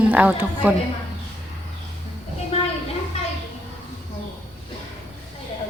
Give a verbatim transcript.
เอาทุกคน